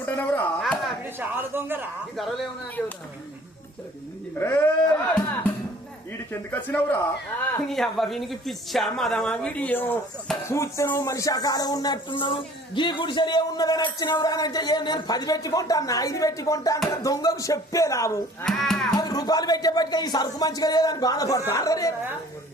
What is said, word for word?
వీడికి ఎందుకు వచ్చినవురా? నీ అబ్బా వీనికి పిచ్చా మదమా? వీడి ఏమో కూర్చొని మనిషి అకాలం ఉన్నట్టున్నాను. గీ గుడి సరే ఉన్నదని వచ్చినవురా అంటే నేను పది పెట్టుకుంటాను ఐదు పెట్టుకుంటాను దొంగకు చెప్పే రావు. అది రూపాయలు పెట్టేపటిగా ఈ సరుకు మంచిగా లేదని బాధపడతారు.